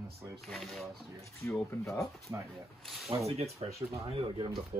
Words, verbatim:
The slave cylinder last year. You opened up? Not yet. Once oh. it gets pressure behind it, it'll get them to pull.